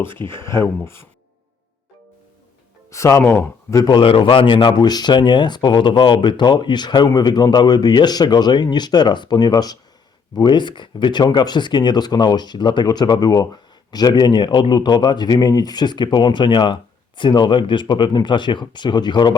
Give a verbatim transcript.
polskich hełmów. Samo wypolerowanie na błyszczenie spowodowałoby to, iż hełmy wyglądałyby jeszcze gorzej niż teraz, ponieważ błysk wyciąga wszystkie niedoskonałości. Dlatego trzeba było grzebienie odlutować, wymienić wszystkie połączenia cynowe, gdyż po pewnym czasie przychodzi choroba